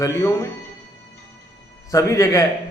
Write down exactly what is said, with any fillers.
गलियों में, सभी जगह